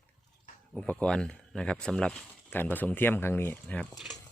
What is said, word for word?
อุปกรณ์นะครับสำหรับการผสมเทียมครั้งนี้นะครับ